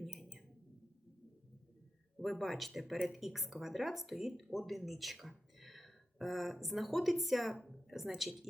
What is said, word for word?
Ви бачите, перед х квадрат стоїть одиничка. Знаходиться, значить,